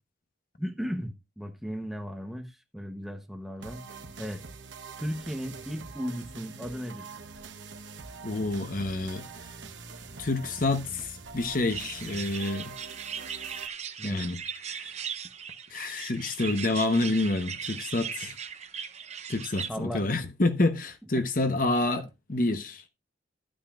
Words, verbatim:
Bakayım ne varmış böyle güzel sorulardan. Evet. Türkiye'nin ilk uydusunun adı nedir? O e, TürkSat bir şey e, yani şu işte devamını bilmiyorum. TürkSat TürkSat o Salla. kadar. TürkSat A bir.